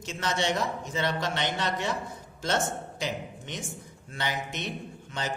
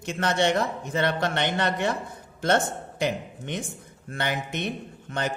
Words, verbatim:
कितना आ जाएगा, इधर आपका नाइन आ गया plus ten means nineteen micro